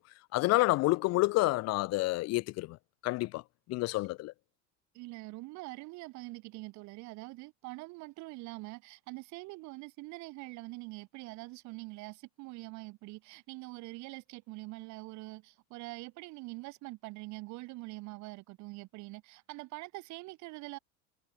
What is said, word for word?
அதனால நான் முழுக்க, முழுக்க நான் அத ஏத்துக்கிருவேன். கண்டிப்பா. நீங்க சொன்னதுல. இல்ல ரொம்ப அருமையா பகிர்ந்துக்கிட்டீங்க தோழரே. அதாவது பணம் மற்றும் இல்லாம, அந்த சேமிப்பு வந்து சிந்தனைகள்ல வந்து நீங்க எப்படி அதாவது சொன்னீங்க இல்லையா? சிப் மூலியமா எப்படி? நீங்க ஒரு ரியல் எஸ்டேட் மூலியமா, இல்ல ஒரு ஒரு எப்படி நீங்க இன்வெஸ்ட்மென்ட் பண்றீங்க? கோல்டு மூலியமாவா இருக்கட்டும் எப்படின்னு. அந்த பணத்த சேமிக்கிறதுல